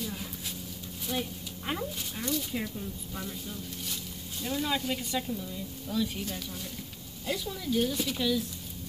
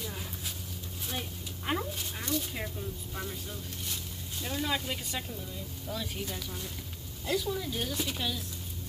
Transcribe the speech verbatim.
Yeah. Like, I don't, I don't care if I'm by myself. Never know, I can make a second movie. Only if you guys want it. I just want to do this because